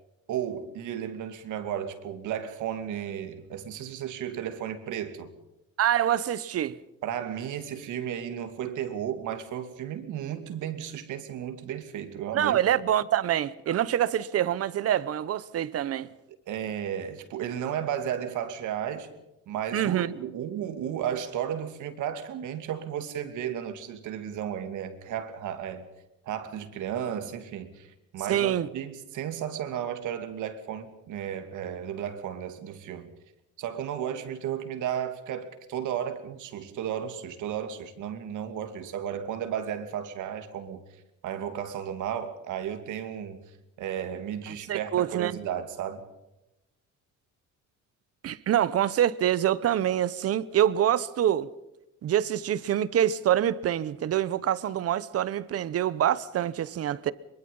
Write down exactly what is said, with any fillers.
Ou, e lembrando de filme agora, tipo, Black Phone. Assim, não sei se você assistiu o Telefone Preto. Ah, eu assisti. Pra mim, esse filme aí não foi terror, mas foi um filme muito bem de suspense, e muito bem feito. Eu Não, ele é adorei. bom também. Ele não chega a ser de terror, mas ele é bom. Eu gostei também. É, tipo, ele não é baseado em fatos reais, mas o, Uhum. o, o- a história do filme praticamente é o que você vê na notícia de televisão aí, né? Rap- ra- é, Rápido de criança, enfim. Mas eu Sim. achei sensacional a história do Black Phone, né, é, do Black Phone, desse- do filme. Só que eu não gosto de filme de terror que me dá, fica toda hora um susto, toda hora um susto, toda hora um susto. Não, não gosto disso. Agora, quando é baseado em fatos reais, como A Invocação do Mal, aí eu tenho, um, é, me Você desperta a curte, né? curiosidade, sabe? Não, com certeza, eu também, assim, eu gosto de assistir filme que a história me prende, entendeu? Invocação do Mal, a história me prendeu bastante, assim, até.